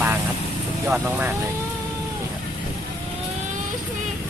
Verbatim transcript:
ปางครับสุดยอดมากๆเลยนี่ครับ